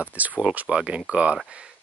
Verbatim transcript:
of this Volkswagen car